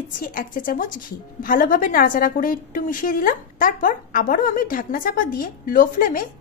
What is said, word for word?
দিচ্ছি এক চা চামচ ঘি। ভালোভাবে নাড়াচাড়া করে একটু মিশিয়ে দিলাম। তারপর আবারও আমি ঢাকনা চাপা দিয়ে লো ফ্লেমে